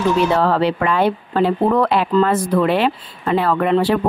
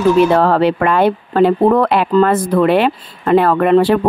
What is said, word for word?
ডুবিয়ে দেওয়া হবে প্রায় মানে পুরো এক মাস ধরে, মানে অগ্রহায়ণ মাসের